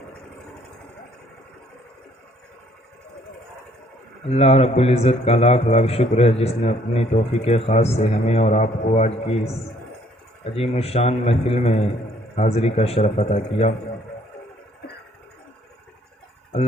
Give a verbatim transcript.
अल्लाह रब्बुल इज़्ज़त का लाख लाख शुक्र है जिसने अपनी तौफीक ख़ास से हमें और आपको आज की इस अजीम शान महफिल में हाज़िरी का शरफ़ अता किया।